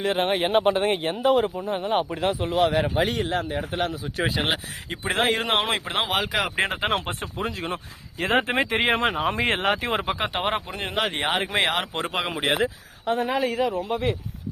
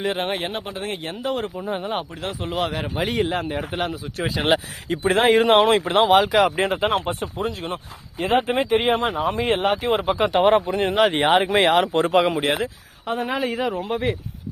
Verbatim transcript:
சொல்லிடுறாங்க. என்ன பண்றதுங்க, எந்த ஒரு பொண்ணா இருந்தாலும் அப்படிதான் சொல்லுவா, வேற வழி இல்லை அந்த இடத்துல, அந்த சுச்சுவேஷன்ல இப்படிதான் இருந்தாகணும், இப்படிதான் வாழ்க்கை அப்படின்றத நம்ம ஃபர்ஸ்ட் புரிஞ்சுக்கணும். எதாத்துமே தெரியாம நாமே எல்லாத்தையும் ஒரு பக்கம் தவறா புரிஞ்சிருந்தா அது யாருக்குமே யாரும் பொறுப்பாக முடியாது. அதனால இதை ரொம்பவே